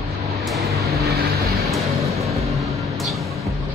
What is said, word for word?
(no speech)